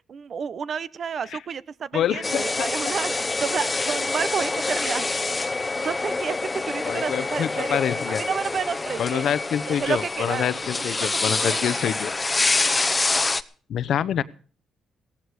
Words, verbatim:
un, una bicha de bazuco y ya te está vendiendo. O sea, normal, como dijo terminar. No tenías que construir una sanitaria. No me lo menos. Vos no sabes quién soy yo. Vos no sabes quién soy yo. Vos no sabes quién soy yo. Me estaba amenazando.